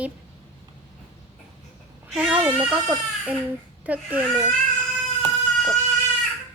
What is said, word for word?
ให้เข้าหลุมแล้วก็กด Enter เกมเลยกด